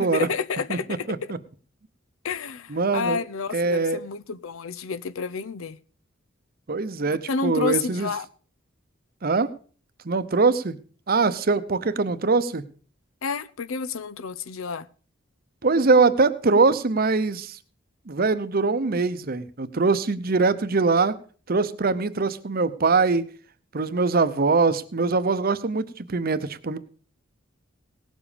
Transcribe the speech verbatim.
Amor. Ai, Mano, nossa, deve ser é. muito bom. Eles deviam ter para vender. Pois é, Você não tipo, trouxe de lá? esses. Hã? Tu não trouxe? Ah, se eu... por que que eu não trouxe? É, por que você não trouxe de lá? Pois é, eu até trouxe, mas, velho, não durou um mês, velho. Eu trouxe direto de lá, trouxe pra mim, trouxe pro meu pai, pros meus avós. Meus avós gostam muito de pimenta, tipo,